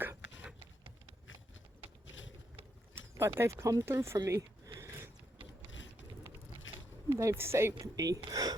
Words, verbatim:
But they've come through for me. They've saved me.